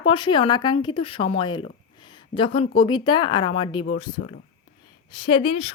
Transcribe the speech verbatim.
তারপর সেই অনাকাঙ্ক্ষিত সময় এলো যখন কবিতা আর আমার ডিভোর্স হলো। সেদিন